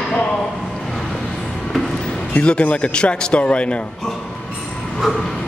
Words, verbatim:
He's looking like a track star right now.